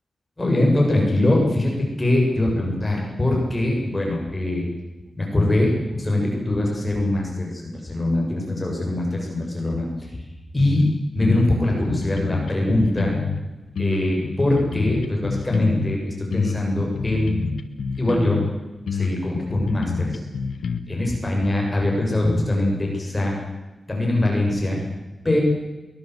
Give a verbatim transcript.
Todo bien, todo tranquilo. Fíjate que te iba a preguntar, porque, bueno, eh, me acordé justamente que tú ibas a hacer un máster en Barcelona, tienes pensado hacer un máster en Barcelona, y me viene un poco la curiosidad, la pregunta, eh, porque, pues básicamente estoy pensando en, igual yo, seguir como que con un máster en España, había pensado justamente quizá también en Valencia, pero